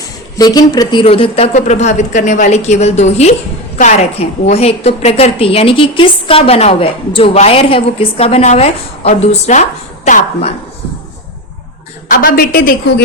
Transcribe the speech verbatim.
लेकिन प्रतिरोधकता को प्रभावित करने वाले केवल दो ही कारक हैं। वो है एक तो प्रकृति यानी कि किसका बना हुआ है, जो वायर है वो किसका बना हुआ है, और दूसरा तापमान। अब आप बेटे देखोगे